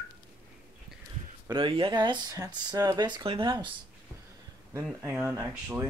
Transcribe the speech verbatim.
But uh, yeah, guys, that's uh, basically the house. Then, hang on, actually.